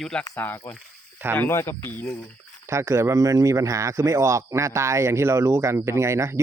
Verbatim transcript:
ยุดรักษาก่อนอย่างน้อยก็ปีหนึ่งถ้าเกิดว่ามันมีปัญหาคือไม่ออกหน้าตายอย่างที่เรารู้กันเป็นไงนะ